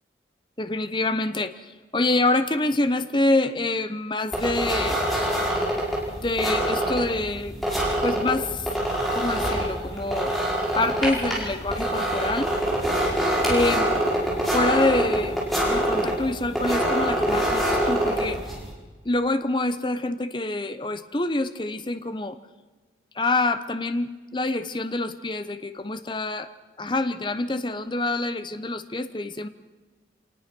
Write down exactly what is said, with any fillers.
Definitivamente. Oye, y ahora que mencionaste, eh, más de de esto de, pues, más, ¿cómo decirlo? Como partes del lenguaje corporal, eh, fuera de del contacto visual, ¿cuál es como la que más usas tú? Porque luego hay como esta gente que o estudios que dicen como, ah, también la dirección de los pies, de que cómo está ajá, literalmente hacia dónde va la dirección de los pies, te dicen